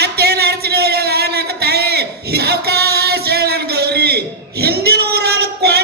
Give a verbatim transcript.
ಮತ್ತೇನ್ ಅರ್ಚನೆ ನನ್ನ ತಾಯಿ ಸಾವಕಾಶ ಹೇಳ ಗೌರಿ ಹಿಂದಿನ